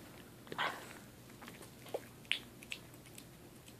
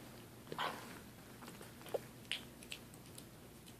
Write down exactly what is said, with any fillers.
(no speech)